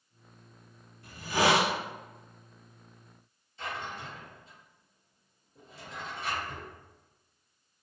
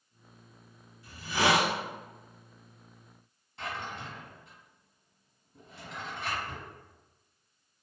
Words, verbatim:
(no speech)